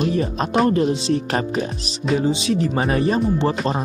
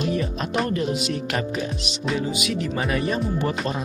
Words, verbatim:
atau delusi Capgras, delusi di mana yang membuat orang